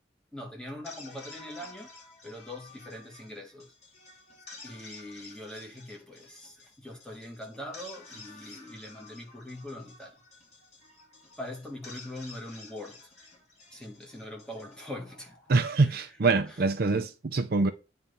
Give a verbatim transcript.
No, tenían una convocatoria en el año, pero dos diferentes ingresos. Y yo le dije que pues yo estaría encantado y, y le mandé mi currículum y tal. Para esto mi currículum no era un Word simple, sino era un PowerPoint. Bueno, las cosas supongo